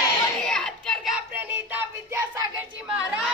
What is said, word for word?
बोलिए हथकरघा प्रणेता विद्यासागर जी महाराज।